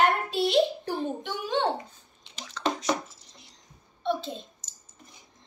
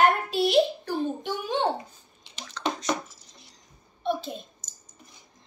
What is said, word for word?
I have a T to move. To move. Okay.